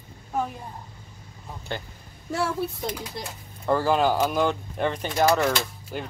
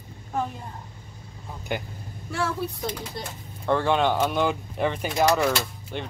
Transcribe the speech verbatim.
Oh, yeah. Okay. No, we still use it. Are we going to unload everything out or leave it?